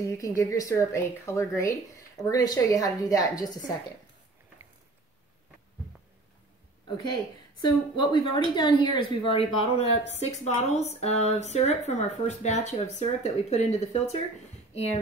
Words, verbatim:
You can give your syrup a color grade, and we're going to show you how to do that in just a second. Okay, so what we've already done here is we've already bottled up six bottles of syrup from our first batch of syrup that we put into the filter, and